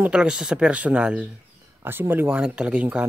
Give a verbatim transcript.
mo talaga siya sa personal, as in maliwanag talaga yung camera.